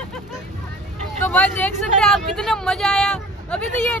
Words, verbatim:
तो भाई देख सकते हैं आप कितना मजा आया। अभी तो ये